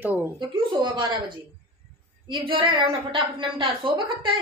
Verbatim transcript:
तो तो क्यों सोवा बारह बजे? ये जो रहा ना फटाफट निपटा सो बखत है।